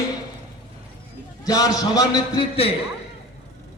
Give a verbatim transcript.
যার সবার নেতৃত্বে